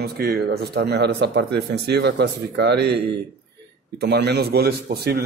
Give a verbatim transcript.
Temos que ajustar melhor essa parte defensiva, classificar e, e tomar menos goles possível.